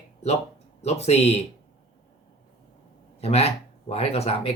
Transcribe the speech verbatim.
ลบลบสี่ใช่ไหม y เท่ากับ สาม x